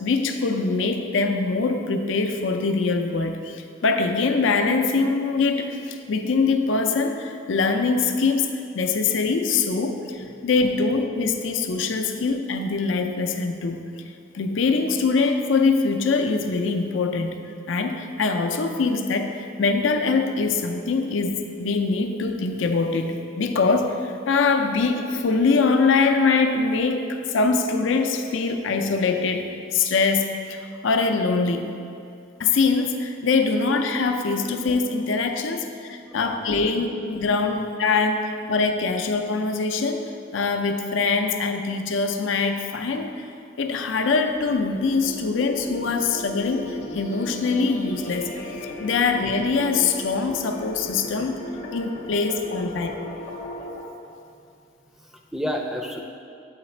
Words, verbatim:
which could make them more prepared for the real world. But again, balancing it within the person, learning skills necessary so they don't miss the social skill and the life lesson too. Preparing student for the future is very important, and I also feel that mental health is something is we need to think about it because uh, being fully online might make some students feel isolated, stressed, or uh, lonely since they do not have face-to-face interactions. Uh, playing ground time or a casual conversation uh, with friends and teachers might find it harder to the students who are struggling emotionally useless. There are really a strong support system in place online. Yeah, absolutely.